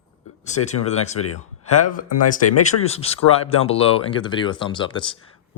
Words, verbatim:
Stay tuned for the next video. Have a nice day. Make sure you subscribe down below and give the video a thumbs up. That's